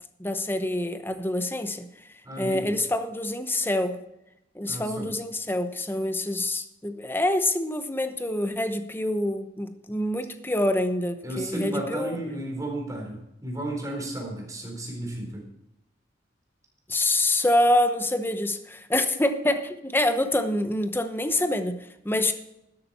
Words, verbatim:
da série Adolescência, Ah, é, eles falam dos incel. Eles ah, falam dos sim. incel, que são esses. É esse movimento Red Pill muito pior ainda, É o porque Red Pill. celibatário involuntário. Involuntary celibate, isso é o que significa. Só não sabia disso. É, eu não tô, não tô nem sabendo. Mas